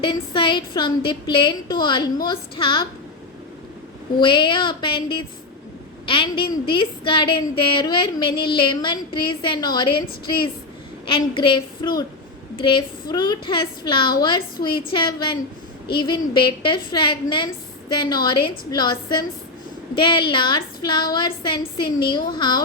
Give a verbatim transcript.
inside from the plane to almost half way up, and it's and in this garden there were many lemon trees and orange trees and grapefruit. Grapefruit has flowers which have an even better fragrance than orange blossoms. They are large flowers, and she knew how